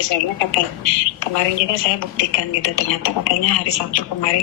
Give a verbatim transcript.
Saya kata kemarin juga saya buktikan gitu, ternyata katanya hari Sabtu kemarin